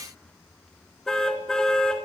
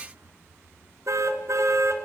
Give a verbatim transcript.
(no speech)